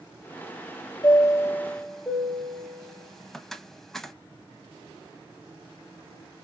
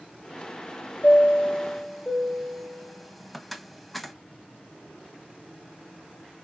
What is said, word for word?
(no speech)